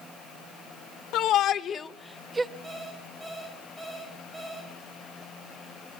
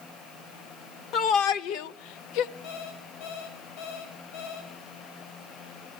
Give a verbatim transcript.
Who are you? You're...